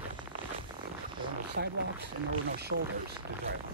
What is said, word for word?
There are no sidewalks, and there are no shoulders to drive.